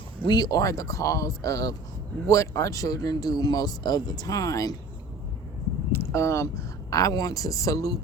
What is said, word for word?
We are the cause of what our children do most of the time. Um, I want to salute